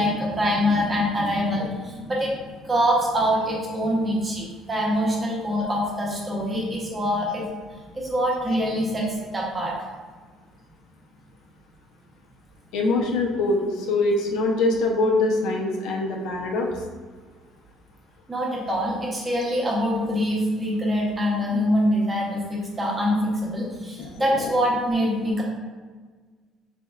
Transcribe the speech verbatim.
like a primer and arrival, but it carves out its own niche. The emotional core of the story is what is, is what really sets it apart. Emotional core, so it's not just about the science and the paradox. Not at all. It's really about grief, regret, and the human desire to fix the unfixable. That's what made me